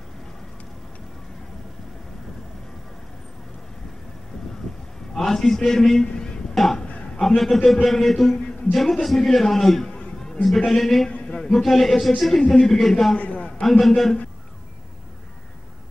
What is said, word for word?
आज की इस परेड में अपना कर्तव्य पूरा करने हेतु जम्मू कश्मीर के लिए रवाना हुई। इस बटालियन ने मुख्यालय एक सौ इकसठ इंफेंट्री ब्रिगेड का अंग बनकर